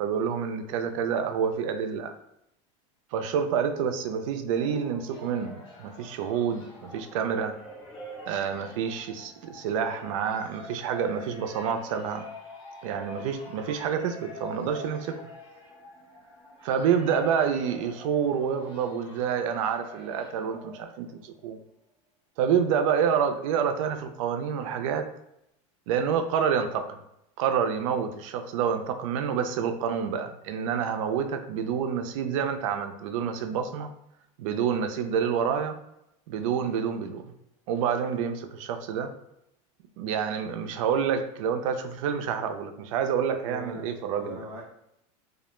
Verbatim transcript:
فبيقول لهم ان كذا كذا هو في ادله. فالشرطه قالت له بس مفيش دليل نمسكه منه، مفيش شهود، مفيش كاميرا، آه مفيش سلاح معاه، مفيش حاجه، مفيش بصمات سابها، يعني مفيش مفيش حاجه تثبت، فما نقدرش نمسكه. فبيبدا بقى يصور ويغضب، وازاي انا عارف اللي قتل وانتم مش عارفين تمسكوه. فبيبدا بقى يقرا يقرا تاني في القوانين والحاجات، لانه قرر ينتقم، قرر يموت الشخص ده وينتقم منه، بس بالقانون بقى، ان انا هموتك بدون ما اسيب زي ما انت عملت، بدون ما اسيب بصمه، بدون ما اسيب دليل ورايا، بدون بدون بدون. وبعدين بيمسك الشخص ده. يعني مش هقول لك، لو انت هتشوف الفيلم مش هحرقه لك، مش عايز اقول لك هيعمل ايه في الراجل ده.